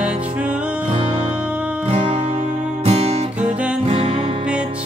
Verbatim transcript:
bedroom.